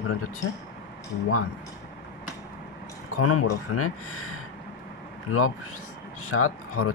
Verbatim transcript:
Difference হচ্ছে one. খ নম্বর অপশনে লব সাত হর